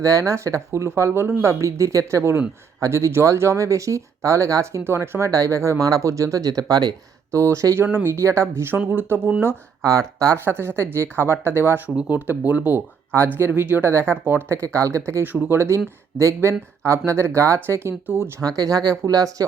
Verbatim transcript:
দেয় না, সেটা ফুল ফল বলুন বা বৃদ্ধির ক্ষেত্রে বলুন। আর যদি জল জমে বেশি তাহলে গাছ কিন্তু অনেক সময় ডাইব্যাক হয়ে মারা পর্যন্ত যেতে পারে। তো সেই জন্য মিডিয়াটা ভীষণ গুরুত্বপূর্ণ। আর তার সাথে সাথে যে খাবারটা দেওয়া শুরু করতে বলবো, আজকের ভিডিওটা দেখার পর থেকে কালকের থেকেই শুরু করে দিন, দেখবেন আপনাদের গাছে কিন্তু ঝাঁকে ঝাঁকে ফুল আসছে,